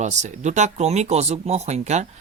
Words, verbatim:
আছে দুটা ক্ৰমিক অযুগ্ম সংখ্যাৰ